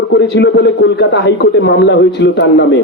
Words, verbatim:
করেছিল বলে কলকাতা হাইকোর্টে মামলা হয়েছিল তার নামে।